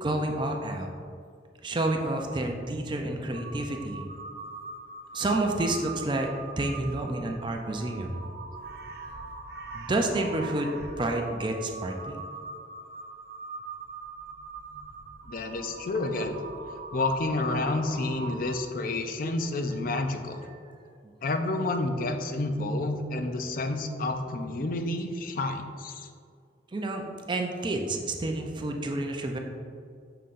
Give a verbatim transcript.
going all out, showing off their theater and creativity. Some of this looks like they belong in an art museum. Does neighborhood pride get sparkling? That is true again. Walking around seeing these creations is magical. Everyone gets involved and the sense of community shines. You know, and kids stealing food during the sugar